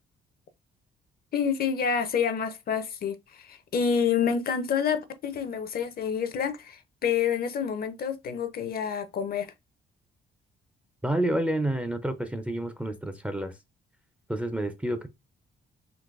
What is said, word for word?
Sí, sí, ya sería más fácil. Y me encantó la práctica y me gustaría seguirla, pero en estos momentos tengo que ir a comer. Vale, vale, Ana, en otra ocasión seguimos con nuestras charlas. Entonces me despido.